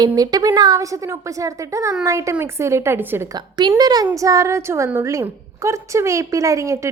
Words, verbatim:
എന്നിട്ട് പിന്നെ ആവശ്യത്തിന് ഉപ്പ് ചേർത്തിട്ട് നന്നായിട്ട് മിക്സിയിലിട്ട് അടിച്ചെടുക്കുക. പിന്നെ ഒരു അഞ്ചാറ് ചുവന്നുള്ളിയും കുറച്ച് വേപ്പില അരിഞ്ഞിട്ട്